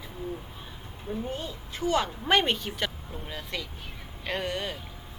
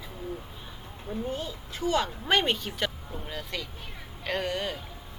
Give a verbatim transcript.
วันนี้ช่วงไม่มีคลิปจะลงเลยสิเออ